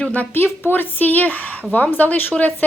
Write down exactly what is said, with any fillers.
На пів порції вам залишу рецепт.